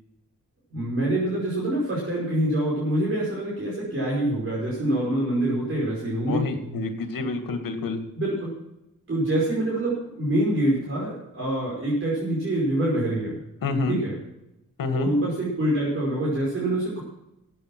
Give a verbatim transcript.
मैंने मतलब जैसे होता है ना फर्स्ट टाइम कहीं जाओ तो मुझे भी ऐसा लगा कि ऐसा क्या ही होगा, जैसे नॉर्मल मंदिर होते हैं वैसे ही होंगे। वही। जी, जी, बिल्कुल, बिल्कुल। बिल्कुल। तो जैसे ही मैंने मतलब मेन गेट था, अ, एक टाइप से नीचे रिवर बह रही है, हुँ, हुँ। ठीक है? हुँ, और हुँ। ऊपर से एक पुल टाइप का बना हुआ है, जैसे मैंने उसे